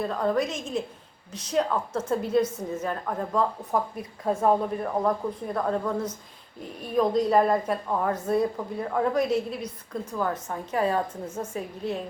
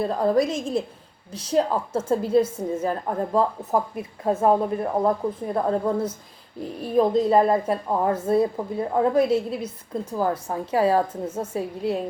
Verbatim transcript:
ya da arabayla ilgili bir şey atlatabilirsiniz. Yani araba ufak bir kaza olabilir, Allah korusun, ya da arabanız iyi yolda ilerlerken arıza yapabilir. Araba ile ilgili bir sıkıntı var sanki hayatınızda sevgili yengeç.